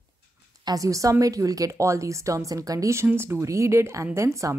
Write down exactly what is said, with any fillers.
As you submit, you will get all these terms and conditions. Do read it and then submit.